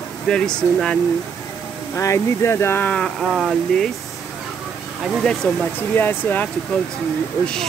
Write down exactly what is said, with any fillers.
very soon, and I needed uh, uh, lace. I needed some materials, so I have to come to Osh.